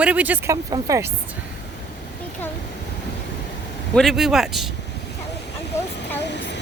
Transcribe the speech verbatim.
What did we just come from first? We come. What did we watch? Tell, a ghost telling